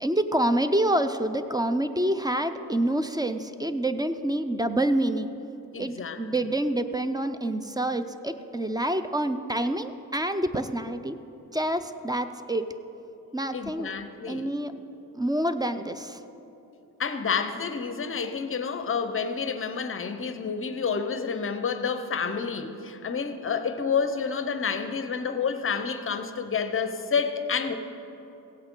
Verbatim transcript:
In the comedy also, the comedy had innocence. It didn't need double meaning. It Exactly. didn't depend on insults. It relied on timing and the personality. Just that's it. Nothing Exactly. any more than this. And that's the reason I think, you know, uh, when we remember nineties movie, we always remember the family. I mean, uh, it was, you know, the nineties when the whole family comes together, sit and